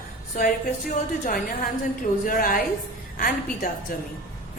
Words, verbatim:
So I request you all to join your hands and close your eyes and repeat after me.